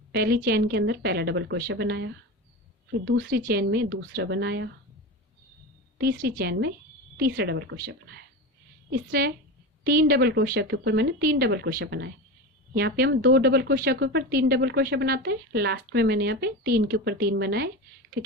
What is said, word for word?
पहली चेन के अंदर पहला डबल क्रोशा बनाया, फिर दूसरी चेन में दूसरा बनाया, तीसरी चेन में तीसरा डबल क्रोशा बनाया। इस तरह तीन डबल क्रोशा के ऊपर मैंने तीन डबल क्रोशा बनाए। यहाँ पे हम दो डबल क्रोशा के ऊपर तीन डबल क्रोशा बनाते हैं, लास्ट में मैंने यहाँ पे तीन के ऊपर तीन बनाए, क्योंकि